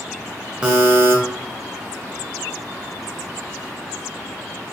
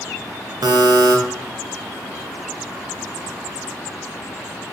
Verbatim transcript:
(no speech)